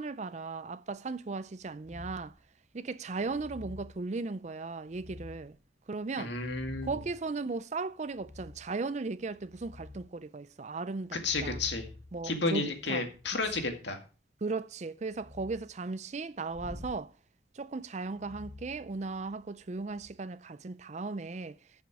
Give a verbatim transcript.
산을 봐라. 아빠 산 좋아하시지 않냐. 이렇게 자연으로 뭔가 돌리는 거야, 얘기를. 그러면 음, 거기서는 뭐 싸울 거리가 없잖아. 자연을 얘기할 때 무슨 갈등거리가 있어. 그치, 아름답다. 그치. 뭐 기분이 좋다. 이렇게 그치. 풀어지겠다. 그렇지. 그래서 거기서 잠시 나와서 조금 자연과 함께 온화하고 조용한 시간을 가진 다음에